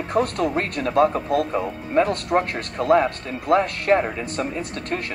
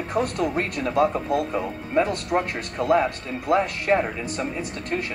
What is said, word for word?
the coastal region of Acapulco, metal structures collapsed and glass shattered in some institutions.